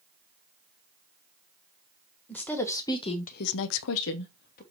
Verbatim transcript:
Instead of speaking to his next question, the